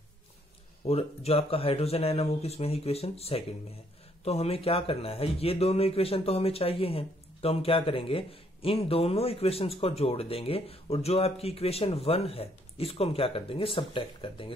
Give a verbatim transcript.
और जो आपका हाइड्रोजन आयन है वो किसमें है, इक्वेशन सेकंड में है। तो हमें क्या करना है, ये दोनों इक्वेशन तो हमें चाहिए हैं, तो हम क्या करेंगे, इन दोनों इक्वेशंस को जोड़ देंगे और जो आपकी इक्वेशन वन है इसको हम क्या कर देंगे, सबट्रैक्ट कर देंगे।